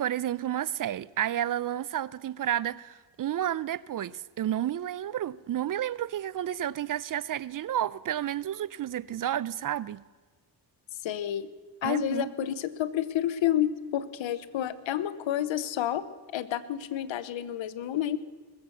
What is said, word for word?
por exemplo, uma série. Aí ela lança a outra temporada um ano depois. Eu não me lembro. Não me lembro o que que aconteceu. Eu tenho que assistir a série de novo. Pelo menos os últimos episódios, sabe? Sei. É Às vezes é por isso que eu prefiro o filme, porque, tipo, é uma coisa só, é dar continuidade ali no mesmo momento.